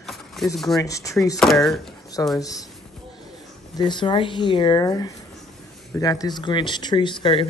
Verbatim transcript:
this Grinch tree skirt. So it's this right here. We got this Grinch tree skirt. If